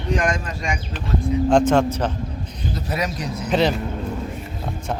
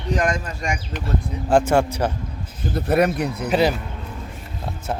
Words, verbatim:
দুই আড়াই মাসে আসবে বলছে। আচ্ছা আচ্ছা, শুধু ফ্রেম কিনছে। ফ্রেম, আচ্ছা।